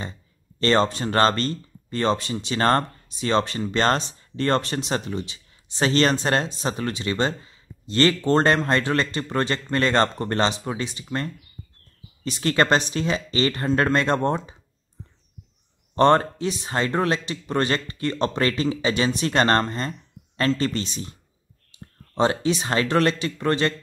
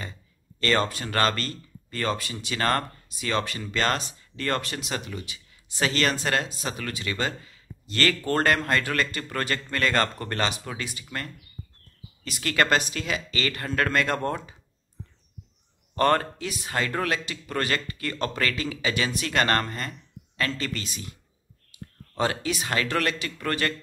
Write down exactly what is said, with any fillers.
है। A option Ravi, B option Chenab, C option Beas, D option Sutlej. सही answer है सतलुज रिवर। ये कोल डैम हाइड्रो इलेक्ट्रिक प्रोजेक्ट मिलेगा आपको बिलासपुर डिस्ट्रिक्ट में। इसकी कैपेसिटी है आठ सौ मेगावाट और इस हाइड्रो इलेक्ट्रिक प्रोजेक्ट की ऑपरेटिंग एजेंसी का नाम है एन टी पी सी। और इस हाइड्रो इलेक्ट्रिक प्रोजेक्ट